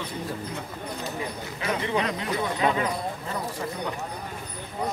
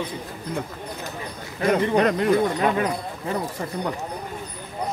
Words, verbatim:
madam madam madam madam ఒకసారి symbol